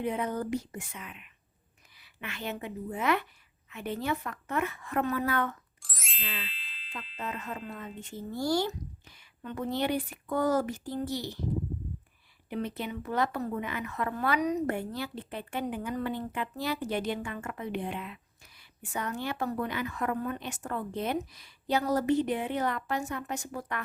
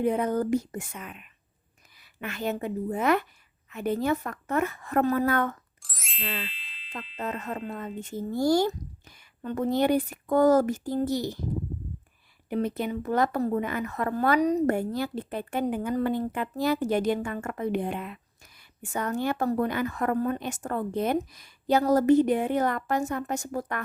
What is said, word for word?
udara lebih besar. Nah, yang kedua, adanya faktor hormonal. Nah, faktor hormonal di sini mempunyai risiko lebih tinggi. Demikian pula penggunaan hormon banyak dikaitkan dengan meningkatnya kejadian kanker payudara. Misalnya penggunaan hormon estrogen yang lebih dari delapan sampai sepuluh tahun